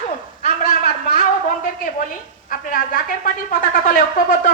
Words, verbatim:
আমরা আমার মা ও বোনদেরকে বলি, আপনারা জাকের পার্টির পতাকা তলে ঐক্যবদ্ধ